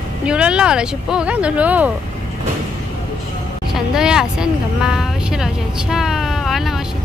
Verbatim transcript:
nhiều lắm lọ là chụp bộ các đồ luôn chẳng đây à sen cả mà chỉ là chỉ cha ở là